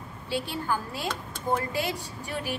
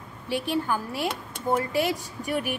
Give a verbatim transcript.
लेकिन हमने वोल्टेज जो रीड